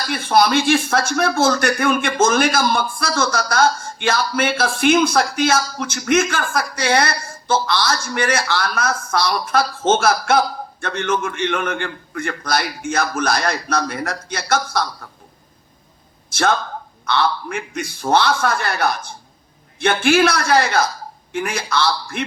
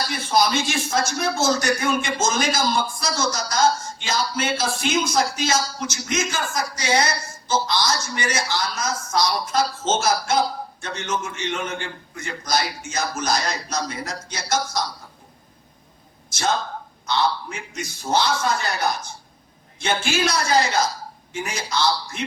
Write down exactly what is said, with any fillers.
कि स्वामी जी सच में बोलते थे, उनके बोलने का मकसद होता था कि आप में एक असीम शक्ति, आप कुछ भी कर सकते हैं। तो आज मेरे आना सार्थक होगा कब? जब ये लोग इन लोगों ने मुझे फ्लाइट दिया, बुलाया, इतना मेहनत किया, कब सार्थक हो? जब आप में विश्वास आ जाएगा, आज यकीन आ जाएगा कि नहीं आप भी